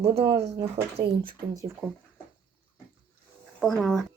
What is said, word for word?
Будемо знаходити іншу кінцівку. Погнали.